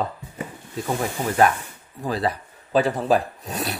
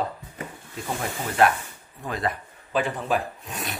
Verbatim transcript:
thì không phải không phải giảm, không phải giảm. Quay trong tháng bảy.